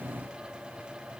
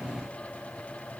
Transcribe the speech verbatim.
(no speech)